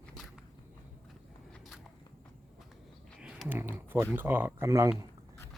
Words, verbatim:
ฝนก็กำลัง